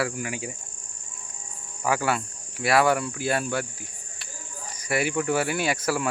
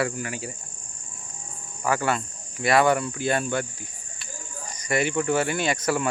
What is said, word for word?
இருக்குன்னு நினைக்கிறேன். பார்க்கலாம் வியாபாரம் இப்படியான்னு பார்த்துட்டு சரிப்பட்டு வரேன்னு எக்ஸல்